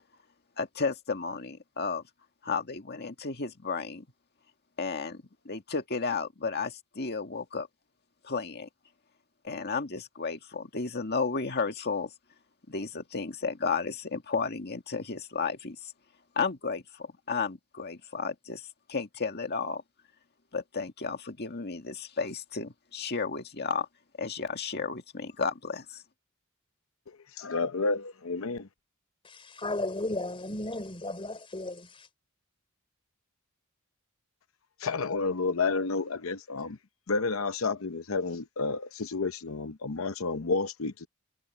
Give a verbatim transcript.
a testimony of how they went into his brain and they took it out, but I still woke up playing. And I'm just grateful. These are no rehearsals. These are things that God is imparting into his life. He's, I'm grateful. I'm grateful. I just can't tell it all. But thank y'all for giving me this space to share with y'all as y'all share with me. God bless. God bless. Amen. Hallelujah. Amen. God bless you. Kind of on a little lighter note, I guess. Um, Reverend Al Sharpton is having uh, a situation on a march on Wall Street